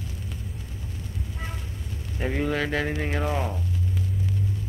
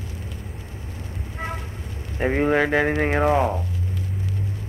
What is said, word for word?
Have you learned anything at all?